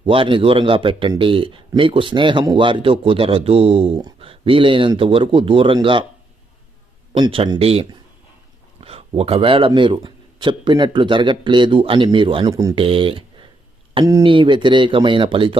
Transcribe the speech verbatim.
వారిని దూరంగా పెట్టండి. మీకు స్నేహము వారితో కుదరదు, వీలైనంత వరకు దూరంగా ఉంచండి. ఒకవేళ మీరు చెప్పినట్లు జరగట్లేదు అని మీరు అనుకుంటే అన్నీ వ్యతిరేకమైన ఫలితాలు